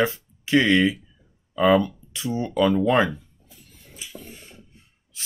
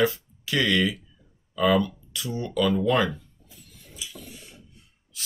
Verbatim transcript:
F K um, two on one.